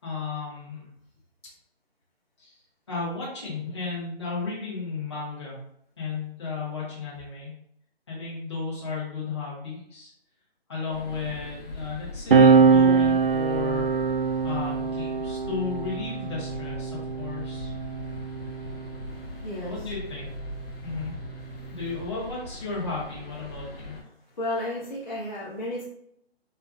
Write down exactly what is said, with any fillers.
um, uh, watching and uh, reading manga and uh, watching anime. I think those are good hobbies, along with uh, let's say going for um, games to relieve the stress, of course. What do Yes. you think? Mm-hmm. Do you, what what's your hobby? What about you? Well, I think I have many